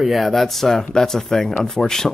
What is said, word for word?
Yeah, that's uh, that's a thing, unfortunately.